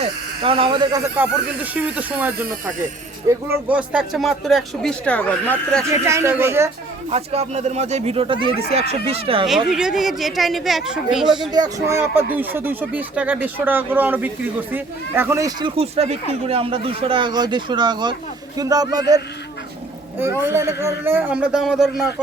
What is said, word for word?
কারণ আমাদের কাছে কাপড় কিন্তু সীমিত সময়ের জন্য থাকে। এগুলোর গজ থাকছে মাত্র একশো বিশ টাকা গজ, মাত্র একশো বিশ টাকা গজে আজকে আপনাদের মাঝে এই ভিডিওটা দিয়ে দিচ্ছি একশো বিশ টাকা। এই ভিডিও থেকে যেটাই নেবে একশো বিশ। এগুলো কিন্তু এক সময় আপা দুইশো দুইশো বিশ টাকা দেড়শো টাকা করে আমরা বিক্রি করছি। এখন স্টিল খুচরা বিক্রি করি আমরা দুইশো টাকা গজ দেড়শো টাকা গজ, কিন্তু আপনাদের এই অনলাইনের কারণে আমরা দামাদর না